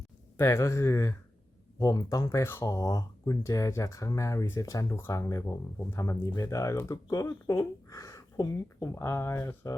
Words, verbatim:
แต่ก็คือผมต้องไปขอกุญแจจากข้างหน้ารีเซพชันทุกครั้งเลยผมผมทำแบบนี้ไม่ได้ครับทุกคนผมผมผมอายครับ